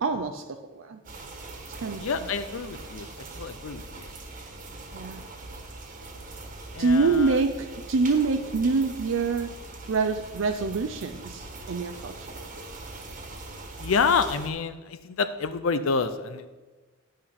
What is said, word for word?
almost the whole round. Yeah, I agree with you. I still agree with you. Yeah. Do you make do you make New Year res- resolutions in your culture? Yeah, I mean, I think that everybody does, and